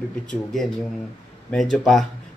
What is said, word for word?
pipitsugin yung medyo pa